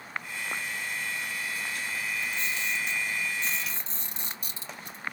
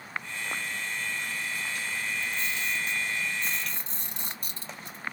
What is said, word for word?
(no speech)